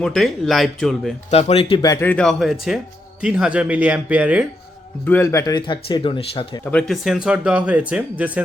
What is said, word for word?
মোটে লাইভ চলবে। তারপরে একটি ব্যাটারি দেওয়া হয়েছে তিন হাজার মিলি অ্যাম্পিয়ারের ডুয়েল ব্যাটারি থাকছে এই ড্রোনের সাথে। তারপর একটি সেন্সর দেওয়া হয়েছে যে